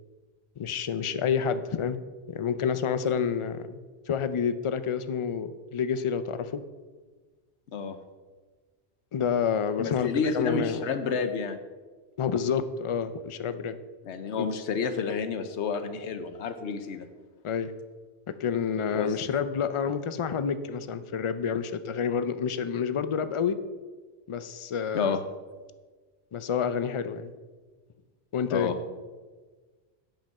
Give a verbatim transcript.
مش مش اي حد فاهم. يعني ممكن اسمع مثلا في واحد جديد طالع كده اسمه ليجاسي لو تعرفه. اه ده بس بسمع له كده ليجاسي كام ده مش اغنيه. راب راب يعني. ما هو بالظبط اه مش راب راب. يعني هو مش سريع في الاغاني بس هو اغاني حلوه، انا عارفه ليجاسي ده. اي لكن آه، بس مش راب. لا انا ممكن اسمع احمد مكي مثلا في الراب، بيعمل شويه اغاني برضو مش مش برضو راب قوي. بس آه، اه بس هو اغاني حلوه يعني. وانت ايه؟ اه